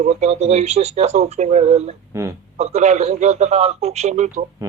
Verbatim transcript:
पण त्यांना त्याचा विशेष काही असा ऑप्शन मिळालेला नाही. फक्त डायरेक्शन केलं त्यांना अल्प ऑप्शन मिळतो.